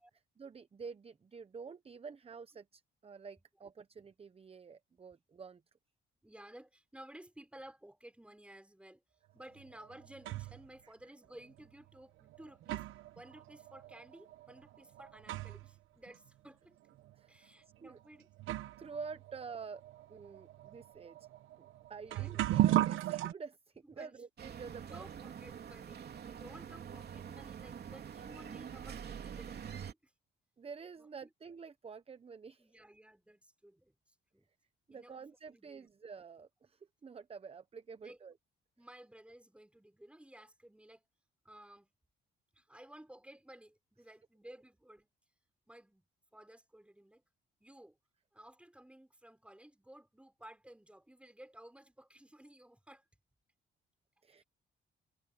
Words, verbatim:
Though di- they, did they don't even have such uh, like opportunity we uh, go gone through. Yeah, like nowadays people have pocket money as well. But in our generation, my father is going to give two two rupees, one rupees for candy, one rupees for anarkali. That's all. See, Nobody. throughout uh, mm, this age, I Yeah, didn't yeah. even received a single But rupees as a no pocket money. pocket money. We don't have pocket money like that. Only in our generation. There is Pocket. nothing like pocket money. Yeah, yeah, that's true. That's true. The In our concept family, is uh, not ab- applicable like to us. my brother is going to degree. No, he asked me like, um, I want pocket money. Like the day before, my father scolded him like, you after coming from college, go do part time job. You will get how much pocket money you want.